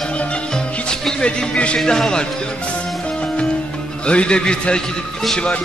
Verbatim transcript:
Hiç bilmediğim bir şey daha var, biliyor musun? Öyle bir terk edip gidişi var